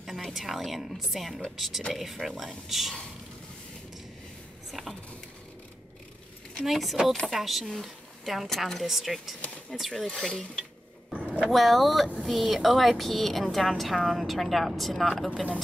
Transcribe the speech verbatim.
an Italian sandwich today for lunch. So, nice old-fashioned downtown district. It's really pretty. Well, the O I P in downtown turned out to not open until